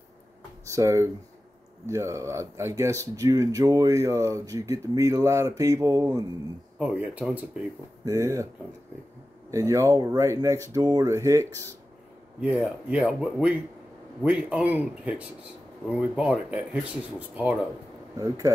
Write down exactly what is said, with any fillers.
So, yeah, I, I guess, did you enjoy, uh, did you get to meet a lot of people? And oh, yeah, tons of people. Yeah. yeah tons of people. And y'all were right next door to Hicks? Yeah, yeah. We, we owned Hicks's. When we bought it, that Hicks's was part of it. Okay.